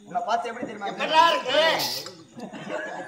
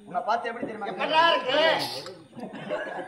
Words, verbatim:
உன்னை பார்த்து எப்படி தெரியுமா